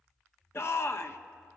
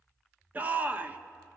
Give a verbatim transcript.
Die!